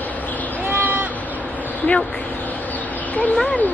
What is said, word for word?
Milk. Good morning.